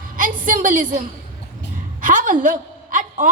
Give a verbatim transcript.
and symbolism. Have a look at all